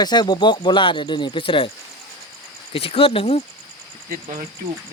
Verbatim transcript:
ใส่บ่บอกบ่ลาเดี๋ยวนี้ไปใส่ได้ก็สิเกิดนะฮู้ติดบ่ให้จูบ